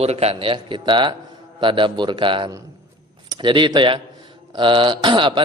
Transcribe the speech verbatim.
tadaburkan ya, kita tadaburkan. Jadi itu ya, eh, apa